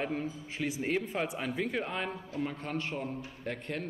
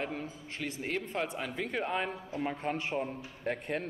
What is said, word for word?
Die beiden schließen ebenfalls einen Winkel ein und man kann schon erkennen,